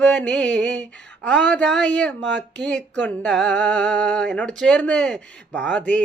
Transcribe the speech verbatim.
அவனே ஆதாயமாக்கி கொண்டா. என்னோட சேர்ந்து வாதே